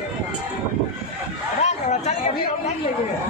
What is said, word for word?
चल के भी ऑनलाइन ले गए।